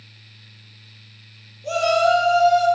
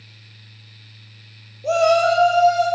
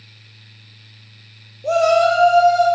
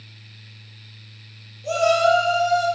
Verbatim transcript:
(no speech)